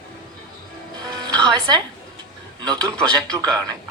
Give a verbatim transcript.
হয় স্যাৰ, নতুন প্ৰজেক্টটোৰ কাৰণে